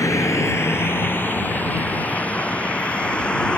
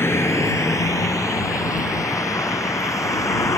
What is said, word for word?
(no speech)